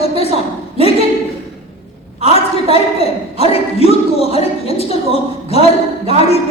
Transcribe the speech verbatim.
पैसा, लेकिन आज के टाइम पे हर एक यूथ को, हर एक यंगस्टर को घर, गाड़ी